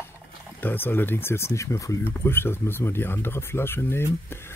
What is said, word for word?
Da ist allerdings jetzt nicht mehr viel übrig, das müssen wir die andere Flasche nehmen.